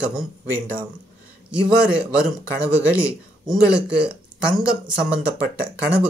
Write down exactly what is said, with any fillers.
கேட்கவும் வேண்டாம். இவ்வாறு வரும் கனவுகளில் உங்களுக்கு தங்கம் சம்பந்தப்பட்ட கனவு